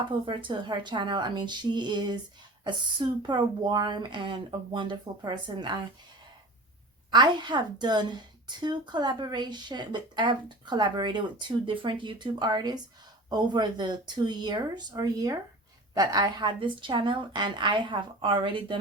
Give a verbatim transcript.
Hop over to her channel. I mean, she is a super warm and a wonderful person. I I have done two collaboration with I have collaborated with two different YouTube artists over the two years or year that I had this channel, and I have already done